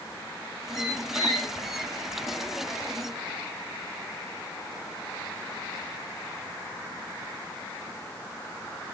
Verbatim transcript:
(no speech)